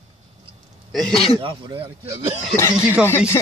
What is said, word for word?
Ja, voor de werk. Je kan niet.